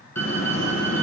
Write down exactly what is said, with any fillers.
(no speech)